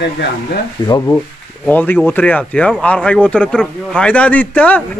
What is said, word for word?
Ekanda. Yo bu oldiga o'tiryapti ham, orqaga o'tirib turib hayda deydi-da.